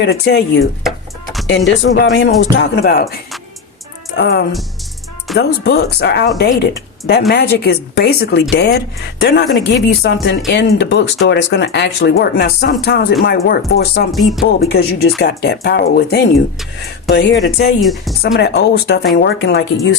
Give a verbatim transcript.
to tell you, and this is what Bobby Hemmings was talking about, um, those books are outdated. That magic is basically dead. They're not going to give you something in the bookstore that's going to actually work. Now, sometimes it might work for some people because you just got that power within you. But here to tell you, some of that old stuff ain't working like it used to.